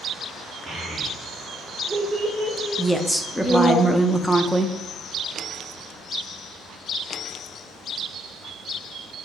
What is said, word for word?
Yes, replied Merlin laconically.